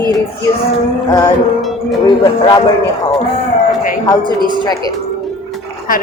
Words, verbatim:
He refused uh, rubber nipples. Okay. How to distract it?